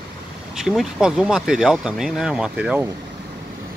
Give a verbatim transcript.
Acho que muito por causa do material também, né? O material